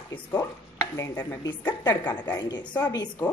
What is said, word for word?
इसको ब्लेंडर में पीस कर तड़का लगाएंगे। सो अभी इसको